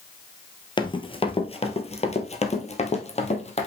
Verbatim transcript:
(no speech)